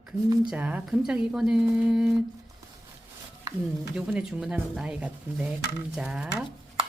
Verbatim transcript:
금작, 금작 이거는 음, 요번에 주문한 아이 같은데 금작